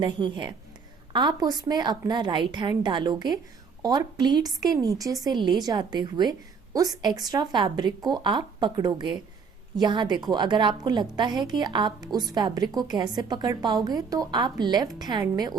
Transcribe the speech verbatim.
नहीं है। आप उसमें अपना राइट हैंड डालोगे और प्लीट्स के नीचे से ले जाते हुए उस एक्स्ट्रा फैब्रिक को आप पकड़ोगे। यहाँ देखो, अगर आपको लगता है कि आप उस फैब्रिक को कैसे पकड़ पाओगे तो आप लेफ्ट हैंड में